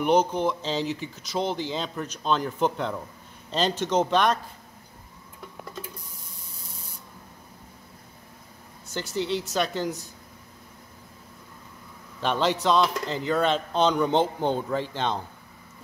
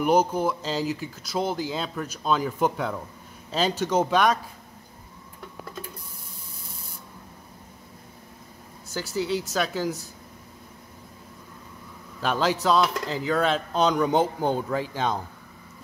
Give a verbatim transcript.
local, and you can control the amperage on your foot pedal. And to go back, sixty-eight seconds, that light's off and you're at on remote mode right now.